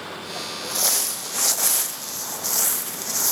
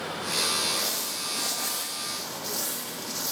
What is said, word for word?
(no speech)